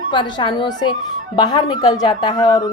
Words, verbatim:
परेशानियों से बाहर निकल जाता है और